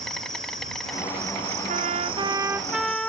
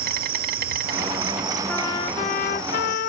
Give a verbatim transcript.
(no speech)